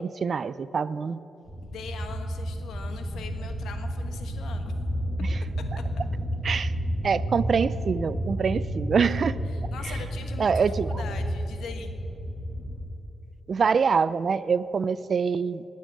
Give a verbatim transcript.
Os finais, oitavo ano? Dei aula no sexto ano e foi, meu trauma foi no sexto ano. É, compreensível, compreensível. Nossa, eu tive muita eu dificuldade, diz aí. Variava, né? Eu comecei